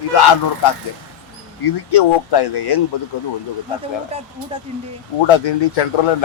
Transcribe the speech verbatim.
ಈಗ ಆರ್ನೂರಕ್ಕೆ ಹಾಕ್ಬೇಕು. ಇದಕ್ಕೆ ಹೋಗ್ತಾ ಇದೆ, ಹೆಂಗ್ ಬದುಕೋದು ಒಂದು ಗೊತ್ತಾಗ್ತದೆ. ಊಟ ತಿಂಡಿ ಸೆಂಟ್ರಲ್